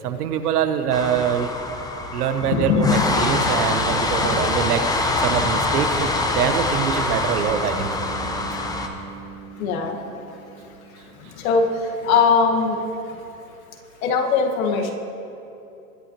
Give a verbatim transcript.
Something people are uh, learn by their own experience and because of they like some of the mistakes. That's the thing which is matter a lot, I think. Yeah. So, um, and all the information